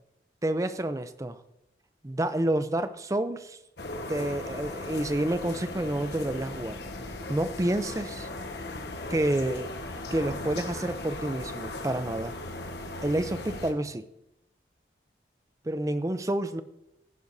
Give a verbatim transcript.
te voy a ser honesto. Da, los Dark Souls, te, y seguirme el consejo en el momento que lo vayas a jugar. No pienses que, que los puedes hacer por ti mismo, para nada. El Lies of P tal vez sí. Pero ningún Souls